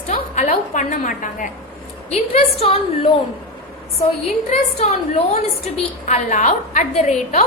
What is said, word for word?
Allow பண்ண மாட்டாங்க. Interest on loan. So interest on loan is to be allowed at the rate of